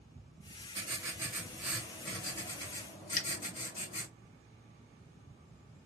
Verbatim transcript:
(no speech)